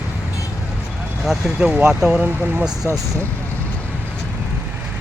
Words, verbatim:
रात्रीचं वातावरण पण मस्त असतं.